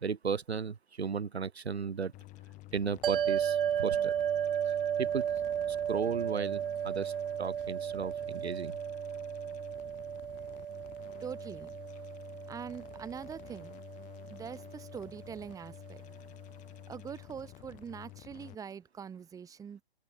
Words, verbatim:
very personal human connection that dinner parties foster. People scroll while others talk instead of engaging. Totally. And another thing, there's the storytelling aspect. A good host would naturally guide conversations,